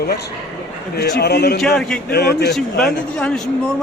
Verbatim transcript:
Ee, iki çiftin iki erkekleri evet, onun için evet, ben aynen. de diyeceğim hani şimdi normal